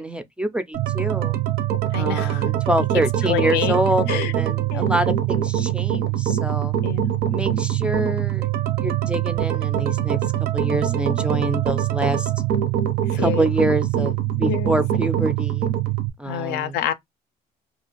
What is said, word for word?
hit puberty too, I um, know. twelve, Keeps thirteen telling years me. old, and then a lot of things change. So Yeah. make sure you're digging in in these next couple years and enjoying those last couple Few years of before years. puberty. Oh, yeah, Um, the